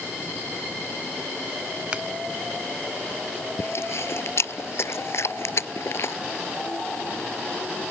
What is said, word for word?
(no speech)